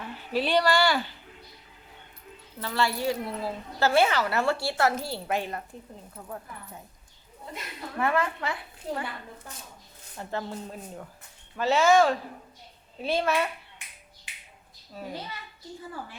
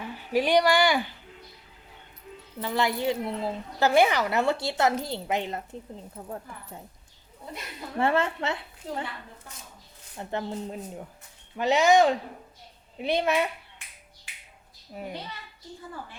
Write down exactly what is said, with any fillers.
ลิลลี่มาน้ำลายยืดงงๆแต่ไม่เห่านะเมื่อกี้ตอนที่หญิงไปแล้วที่คุณหญิงเขาบอกตกใจมามามาอาจจะมึนๆอยู่มาเร็วลิลลี่มาลิลลี่มากินขนมไหม